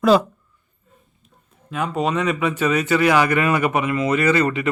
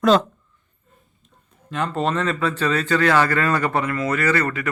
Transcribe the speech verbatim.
ഇടോ ഞാൻ പോകുന്നതിന് ഇപ്പം ചെറിയ ചെറിയ ആഗ്രഹങ്ങളൊക്കെ പറഞ്ഞു മോരുകറി കൂട്ടിയിട്ട്